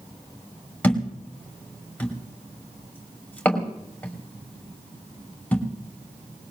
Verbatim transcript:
(no speech)